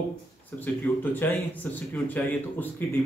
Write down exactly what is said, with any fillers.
substitute तो चाहिए, substitute चाहिए तो उसकी